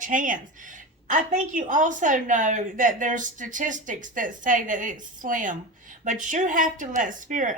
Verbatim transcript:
chance. I think you also know that there's statistics that say that it's slim, but you have to let Spirit